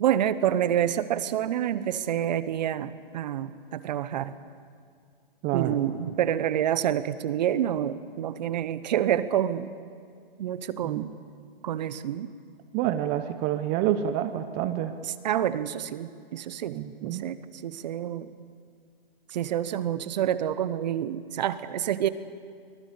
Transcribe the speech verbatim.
Bueno, y por medio de esa persona empecé allí a a a trabajar. Claro. Y pero en realidad, o sea, lo que estudié no no tiene que ver con mucho con con eso, ¿no? Bueno, la psicología la usarás bastante. S ah, bueno, eso sí, eso sí, sí Ujú. sé sí sé sí se usa mucho, sobre todo cuando hay, ¿sabes? Que a veces lle